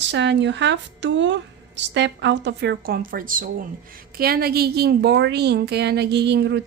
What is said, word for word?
And you have to step out of your comfort zone. Kaya nagiging boring, kaya nagiging routine